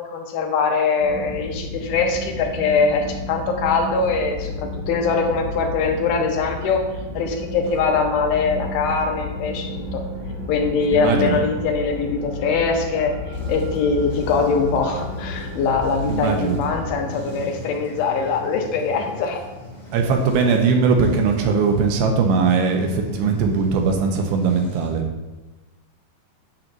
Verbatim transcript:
conservare i cibi freschi perché c'è tanto caldo e soprattutto in zone come Fuerteventura, ad esempio, rischi che ti vada male la carne, il pesce, tutto. Quindi almeno ti tieni le bibite fresche e ti, ti godi un po' la, la vita in van senza dover estremizzare la, l'esperienza. Hai fatto bene a dirmelo perché non ci avevo pensato, ma è effettivamente un punto abbastanza fondamentale.